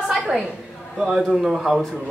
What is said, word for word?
Cycling. But I don't know how to